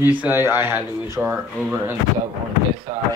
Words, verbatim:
You say I had to start over and stuff on this side.